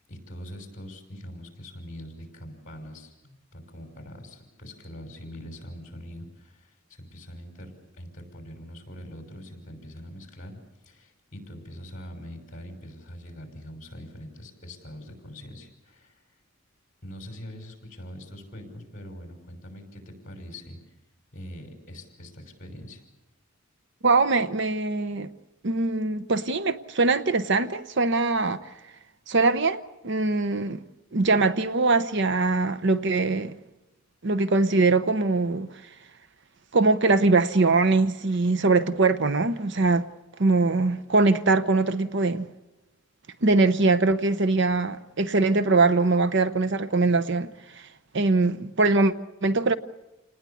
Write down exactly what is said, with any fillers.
Y todos estos, digamos que sonidos de campanas, como para pues, que lo asimiles a un sonido, se empiezan a, inter, a interponer uno sobre el otro, se empiezan a mezclar y tú empiezas a meditar y empiezas a llegar, digamos, a diferentes estados de conciencia. No sé si habéis escuchado estos juegos, pero bueno, cuéntame qué te parece eh, es, esta experiencia. Wow, me, me, mm, pues sí, me suena interesante, suena, suena bien, mm, llamativo hacia lo que, lo que considero como, como que las vibraciones y sobre tu cuerpo, ¿no? O sea, como conectar con otro tipo de, de energía. Creo que sería excelente probarlo, me voy a quedar con esa recomendación. Em, por el momento creo